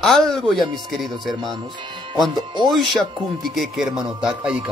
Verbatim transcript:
algo ya, mis queridos hermanos, cuando hoy Shakunti que hermano tak